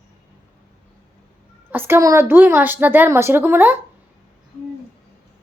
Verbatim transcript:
আজকে মনে হয় দুই মাস না দেড় মাস এরকম না।